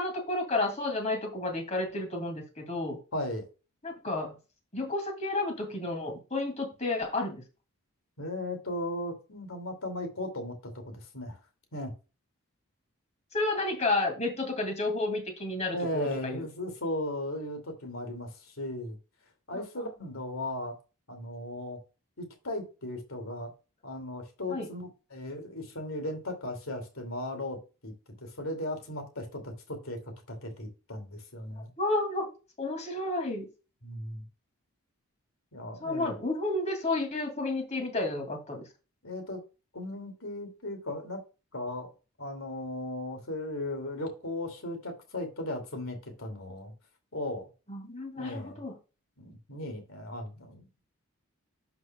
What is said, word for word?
のところからそうじゃないとこまで行かれてると思うんですけど、はい。なんか、旅行先選ぶときのポイントってあるんですか？えーと、たまたま行こうと思ったとこですね。えそれは何かネットとかで情報を見て気になるえ、ところとかいう。ええそそういう時もありますし、アイスランドは、あの、行きたいっていう人が、あの、人をはい。募って一緒にレンタカーシェアして回ろうって言ってて、それで集まった人たちと計画立てて行ったんですよね。ああ、面白い。うん、いや、そう、まあ、日え本でそういうコミュニティみたいなのがあったんです。ええーと、コミュニティというか、なんか、あのーそういう旅行集客サイトで集めてたのを、あ、えなるほえど。に、あの、